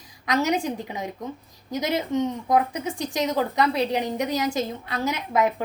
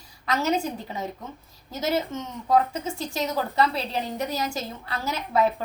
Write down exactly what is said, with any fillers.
അങ്ങനെ ചിന്തിക്കണവർക്കും ഇതൊരു പുറത്തേക്ക് സ്റ്റിച്ച് ചെയ്ത് കൊടുക്കാൻ പേടിയാണ്, ഇൻ്റെത് ഞാൻ ചെയ്യും അങ്ങനെ ഭയപ്പെടും